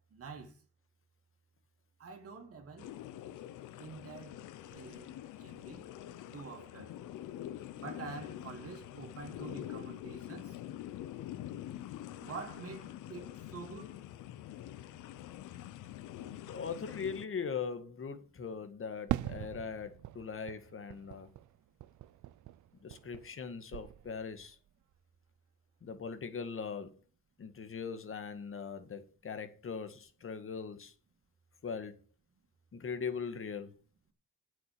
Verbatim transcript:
Nice. I don't dabble in that genre too often, but I am always open to recommendations. What made it so good? The author really uh, brought uh, that era to life, and uh, descriptions of Paris, the political uh, intrigues, and uh, the characters' struggles felt incredible real.